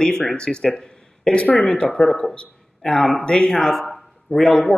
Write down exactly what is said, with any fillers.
difference is that experimental protocols, um, they have real world